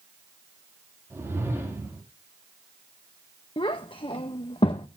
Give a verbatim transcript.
Nothing.